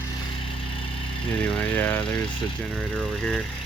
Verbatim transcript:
Anyway, yeah, there's the generator over here.